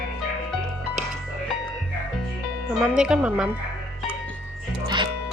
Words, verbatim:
Mamam dia kan mamam.